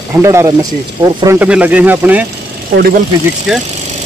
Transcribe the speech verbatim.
hundred R M S और front में लगे हैं अपने ऑडिबल फिजिक्स के